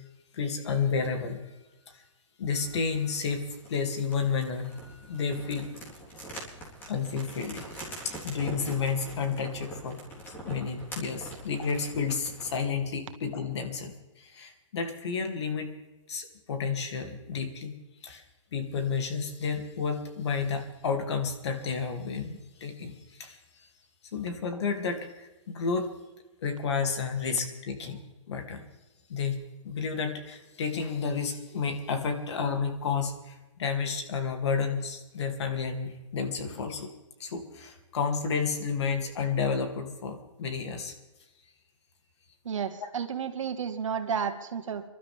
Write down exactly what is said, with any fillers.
feels unbearable. They stay in safe place even when uh, they feel unfulfilled. Dreams remains untouched for many years. Regrets builds silently within themselves. That fear limits potential deeply. People measures their worth by the outcomes that they have been taking. So they forget that growth requires a risk taking, but uh, they believe that taking the risk may affect or may cause damage or uh, burdens their family and themselves also. So confidence remains undeveloped for many years. Yes, ultimately, it is not the absence of